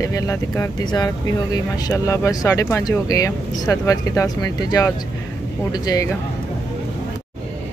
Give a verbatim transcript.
ਤੇ ਵੀ अल्लाह के घर की ज़ियारत भी हो गई माशाल्लाह। बस साढ़े पाँच हो गए हैं, सत्त बज के दस मिनट जहाज उड़ जाएगा।